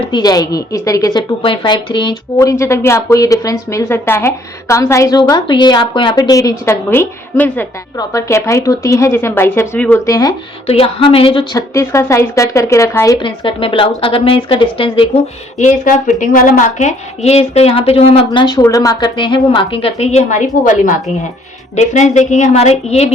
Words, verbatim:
बढ़ती जाएगी इस तरीके से two point five, three inch, four inch तक भी आपको ये डिफरेंस मिल सकता है। कम साइज होगा तो ये आपको यहाँ पे डेढ़ इंच तक भी मिल सकता है। प्रॉपर कैप हाइट होती है जिसे हम बाइसेप्स भी बोलते हैं। तो यहाँ मैंने जो छत्तीस का साइज कट करके रखा है प्रिंस कट में ब्लाउज, अगर मैं इसका डिस्टेंस देखूँ, ये इसका फिटिंग वाला मार्क है, ये इसका यहाँ पे जो हम अपना शोल्डर मार्क करते हैं वो मार्किंग करते हैं, ये हमारी वो वाली मार्किंग है। डिफरेंस देखेंगे हमारा ये